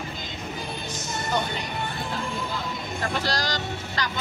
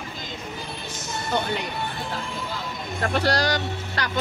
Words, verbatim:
Oh, alay. Tapos, uh, tapos